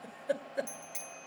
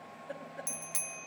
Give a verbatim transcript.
(no speech)